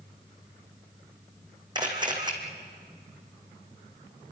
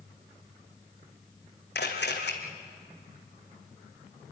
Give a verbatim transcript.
(no speech)